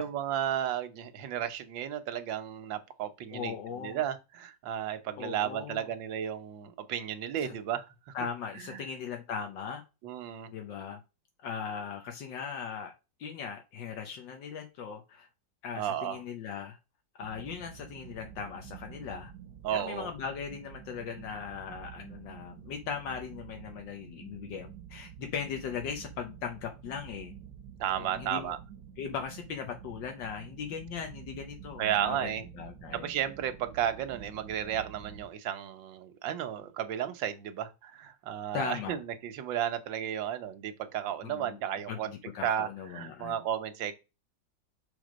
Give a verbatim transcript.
Yung mga ge henerasyon ngayon 'no, talagang napaka-opinionated Oo. nila. Ah, ipaglalaban talaga Oo. nila yung opinyon nila, eh, Sa 'di ba? tama, sa tingin nilang tama, Mm. 'di ba? Ah, kasi nga, yun nga, henerasyon na nila 'to, ah, sa tingin Oo. nila, ah, yun ang sa tingin nilang tama sa kanila. Na may mga Oo. bagay rin naman talaga na ano, na may tama rin naman naman na ibibigay. Depende talaga, eh, sa pagtanggap lang, eh. Kung Tama, hindi mo tama. yung iba kasi pinapatulan na, "Hindi ganyan, hindi ganito." Kaya Yung nga, mga eh. gano'ng Tapos bagay. siyempre pagka gano'n, eh, magre-react naman yung isang ano, kabilang side, 'di ba? Ah, Tama. ayun nagsisimula na talaga yung ano, hindi pagkakaunawan Mm, tsaka yung 'pag di conflict sa mga pagkakaunawan. comment sec